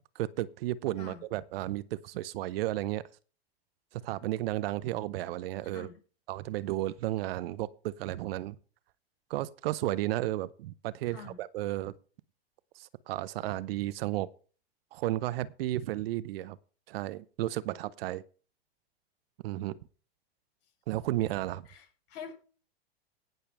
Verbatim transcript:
คือตึกที่ญี่ปุ่นมันก็ค่ะแบบอ่ามีตึกสวยๆเยอะอะไรเงี้ยสถาปนิกดังๆที่ออกแบบอะไรเงี้ยเออค่ะเราก็จะไปดูเรื่องงานพวกตึกอะไรพวกนั้นก็ก็สวยดีนะเออแบบประเทศเขาแบบค่ะเออสอ่าสะอาดดีสงบคนก็แฮปปี้เฟรนลี่ดีครับใช่รู้สึกประทับใจอือฮึแล้วคุณมีอาล่ะครับให้